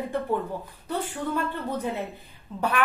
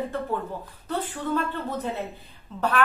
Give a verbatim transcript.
পড়বো। তো শুধুমাত্র বুঝে নেন